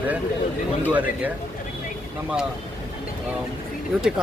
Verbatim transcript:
ಮುಂದುವರೆಗೆ ನಮ್ಮ